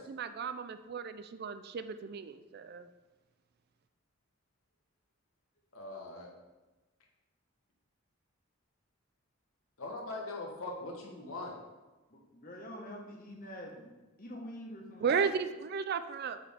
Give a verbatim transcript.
to my godmom in Florida, and then she's going to ship it to me. So. Uh, don't nobody give a fuck what you want. Girl, y'all don't have me eating that. Eat a wing or something. Where is these? Where's y'all from?